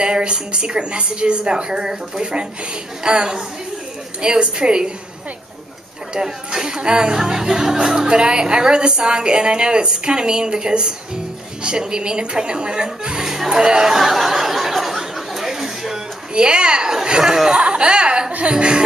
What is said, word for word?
There were some secret messages about her, her boyfriend. Um, it was pretty fucked up. Um, but I, I wrote the song, and I know it's kind of mean because it shouldn't be mean to pregnant women. But, uh, yeah!